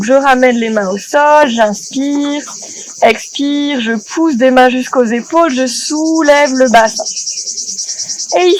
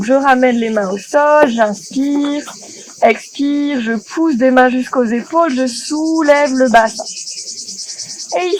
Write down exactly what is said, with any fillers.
Je ramène les mains au sol, j'inspire, expire, je pousse des mains jusqu'aux épaules, je soulève le bassin. Et